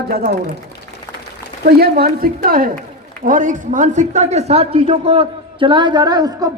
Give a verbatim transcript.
ज्यादा हो रहा है। तो ये मानसिकता है और इस मानसिकता के साथ चीजों को चलाया जा रहा है, उसको